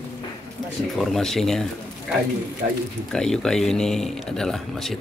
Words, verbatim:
Informasinya kayu-kayu ini adalah masih